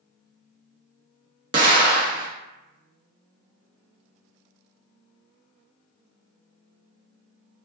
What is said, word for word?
(no speech)